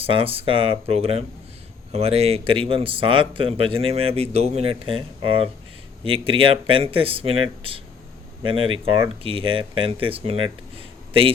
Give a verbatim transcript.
सांस का प्रोग्राम हमारे करीबन सात बजने में अभी दो मिनट हैं और ये क्रिया पैंतीस मिनट मैंने रिकॉर्ड की है, पैंतीस मिनट